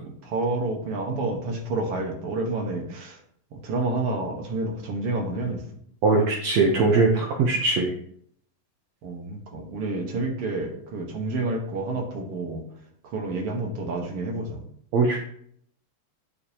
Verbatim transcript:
바로 그냥 한번 다시 보러 가야겠다. 오랜만에 어, 드라마 하나 정해놓고 정주행 한번 해야겠어. 어, 좋지. 정주행 탁 하면 좋지. 어, 그러니까 우리 재밌게 그 정주행할 거 하나 보고 그걸로 얘기 한번 또 나중에 해보자. 어,